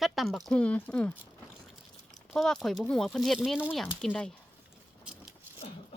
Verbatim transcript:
ก็ตำบักฮุงอือเพราะว่าข่อยบ่ฮู้ว่าเพิ่นเฮ็ดเมนูหยังกินได้